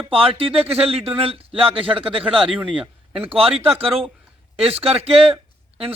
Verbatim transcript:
Party ਦੇ ਕਿਸੇ leader ਨੇ ਲਿਆ ਕੇ ਸੜਕ ਤੇ ਖਿਡਾਰੀ ਹੋਣੀ ਆ। ਇਨਕੁਆਰੀ ਤਾਂ ਕਰੋ। ਇਸ ਕਰਕੇ